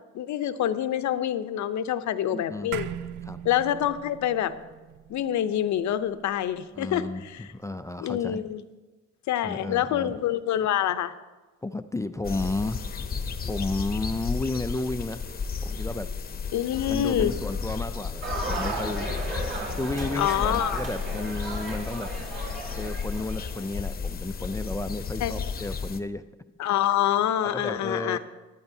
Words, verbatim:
นี่คือคนที่ไม่ชอบวิ่งเนาะไม่ชอบคาร์ดิโอแบบวิ่งแล้วถ้าต้องให้ไปแบบวิ่งในยิมอีกก็คือตายอ่าเข้าใจใช่แล้วคุณคุณคุณวาล่ะคะปกติผมผมวิ่งในลู่วิ่งนะผมคิดว่าแบบมันดูเป็นส่วนตัวมากกว่าผมไม่ค่อยคือวิ่งวิ่งก็แบบมันมันต้องแบบเจอคนนู้นและคนนี้แหละผมเป็นคนที่แบบว่าไม่ค่อยชอบเจอคนเยอะๆอ๋อ